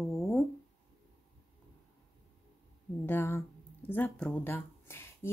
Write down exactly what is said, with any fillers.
Да, запруда.